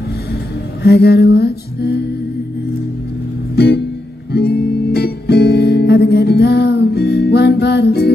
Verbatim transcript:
I gotta watch that. I've been getting down one bottle too